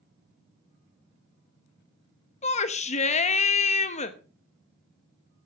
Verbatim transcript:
For shame!